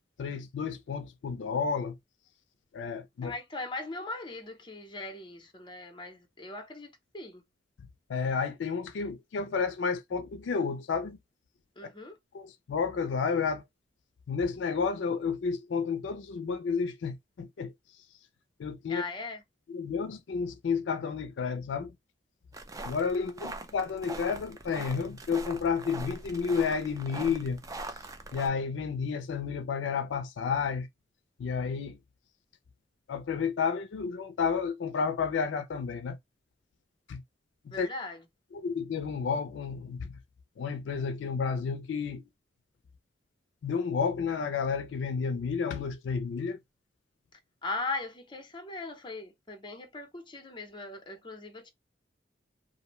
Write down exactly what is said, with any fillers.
três, dois pontos por dólar. É, Ah, então é mais meu marido que gere isso, né? Mas eu acredito que sim. é, aí tem uns que, que oferecem mais pontos do que outros, sabe? Uhum. As trocas lá, eu já, nesse negócio eu, eu fiz ponto em todos os bancos existentes. Eu tinha Ah, é? bem uns quinze, quinze cartões de crédito, sabe? Agora, limite de cartão de crédito eu tenho, viu? Porque eu comprava tipo vinte mil reais de milha, e aí vendia essas milhas para gerar passagem, e aí aproveitava e ju- juntava, e comprava para viajar também, né? Você Verdade. sabe que teve um golpe, um- uma empresa aqui no Brasil que deu um golpe na galera que vendia milha, um, dois, três milha. Ah, eu fiquei sabendo, foi, foi bem repercutido mesmo. Eu- eu- inclusive, eu